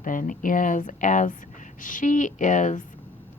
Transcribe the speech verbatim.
is as she is